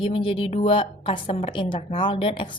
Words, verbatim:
menjadi dua, customer internal dan eksternal.